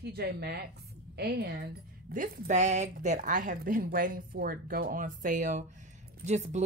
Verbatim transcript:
T J Maxx, and this bag that I have been waiting for it to go on sale just blew